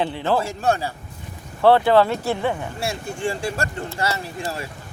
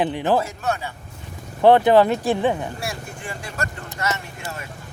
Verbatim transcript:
นี่เนาะเห็นบ่น่ะพอจะว่ามีกินเลยฮะแม่นกินเดือนเต็มบัดดูทางนี่พี่น้องเอ้ย